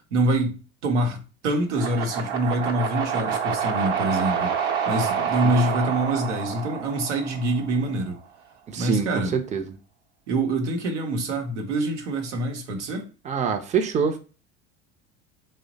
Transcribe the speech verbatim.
não vai tomar tantas horas assim, tipo, não vai tomar vinte horas por semana, por exemplo. Mas eu imagino que vai tomar umas dez. Então é um side gig bem maneiro. Mas, Sim, com cara, certeza. eu, eu tenho que ir ali almoçar. Depois a gente conversa mais, pode ser? Ah, fechou.